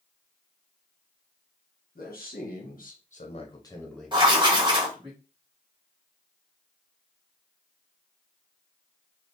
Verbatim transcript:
There seems, said Michael timidly, to be